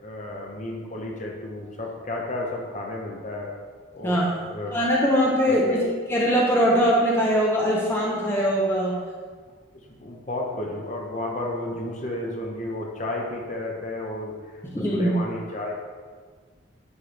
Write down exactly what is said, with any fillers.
अ, mean खोली चट्टू सब क्या-क्या सब खाने मिलता है और हाँ, अ, खाना तो वहाँ पे हाँ। जैसे केरला परोठा आपने खाया होगा, अल्फ़ाम खाया होगा। उस बहुत कुछ और वहाँ पर वो जूसेस उनकी वो चाय पीते रहते हैं और सुलेमानी चाय।